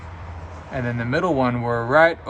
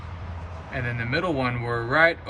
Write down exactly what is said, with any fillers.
And then the middle one, we're right